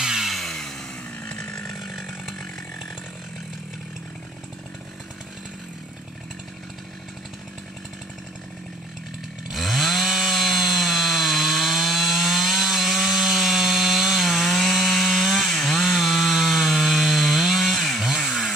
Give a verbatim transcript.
(no speech)